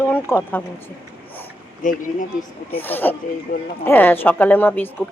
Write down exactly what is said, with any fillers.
কোন কথা বলছে দেখলি না বিস্কুটের কথা যেই বললাম হ্যাঁ সকালে মা বিস্কুট